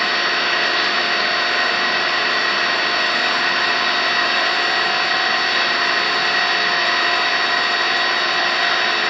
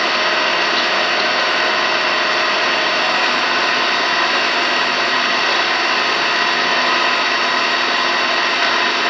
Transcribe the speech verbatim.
(no speech)